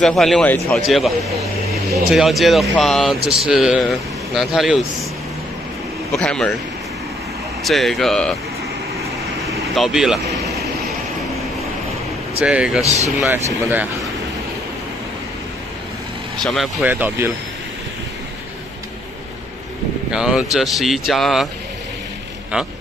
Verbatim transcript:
再换另外一条街吧。这条街的话，这是南泰六斯，不开门，这个倒闭了。这个是卖什么的呀？小卖铺也倒闭了。然后这是一家啊。